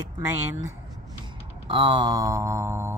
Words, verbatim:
Man. Oh.